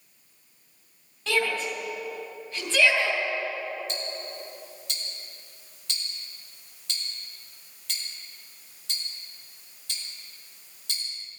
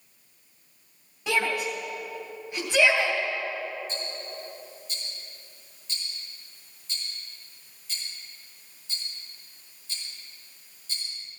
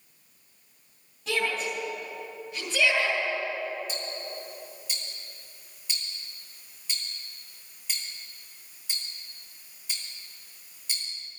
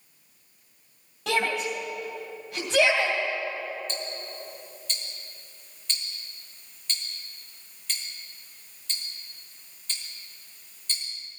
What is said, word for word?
Damn it! Damn it!